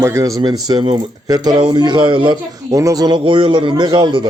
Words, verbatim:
Makinesi beni sevmiyorum. Her tarafını yıkıyorlar. Ondan sonra koyuyorlar. Ne kaldı da?